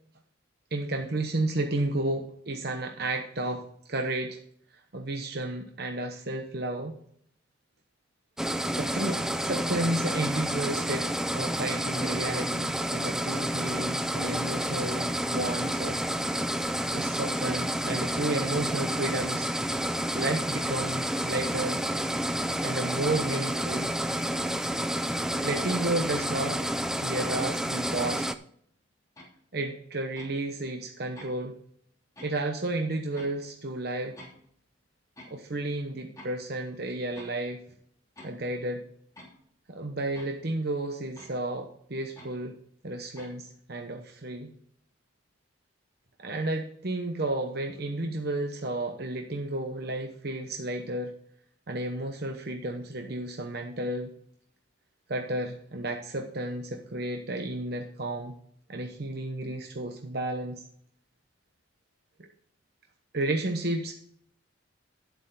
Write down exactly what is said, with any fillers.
In conclusions, letting go is an act of courage, wisdom, and self love. The self acceptance individual step in finding a life that truly emotional bonds, softens, and through emotional freedoms, life becomes lighter and a more meaningful. Letting go does not be a lasting pause. It releases its control. It also individuals to live fully in the present, a life uh, guided uh, by letting go is uh, peaceful, restless, and uh, free. And I think uh, when individuals are letting go, life feels lighter, and emotional freedoms reduce a mental clutter, and acceptance create a inner calm, and healing restores balance. Relationships